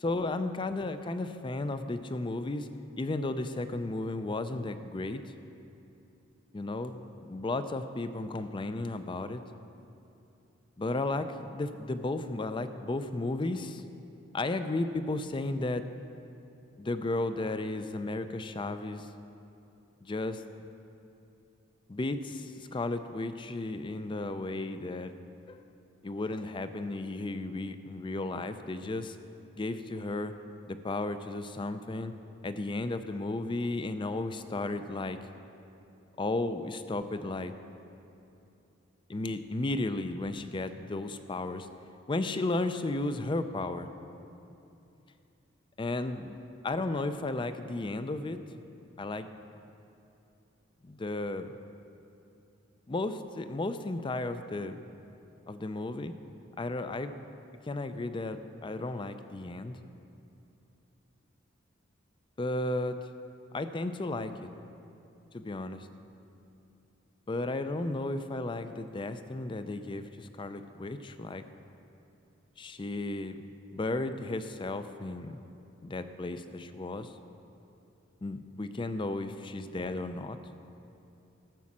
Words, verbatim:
So I'm kind of kind of fan of the two movies, even though the second movie wasn't that great. You know, lots of people complaining about it. But I like the, the both. I like both movies. I agree. People saying that the girl that is America Chavez just beats Scarlet Witch in the way that it wouldn't happen in re- in real life. They just gave to her the power to do something at the end of the movie, and all started like all stopped like imme- immediately when she get those powers. When she learns to use her power, and I don't know if I like the end of it. I like the most most entire of the of the movie. I don't, I can agree that I don't like the end, but I tend to like it, to be honest. But I don't know if I like the destiny that they gave to Scarlet Witch. Like she buried herself in that place that she was. N- We can't know if she's dead or not.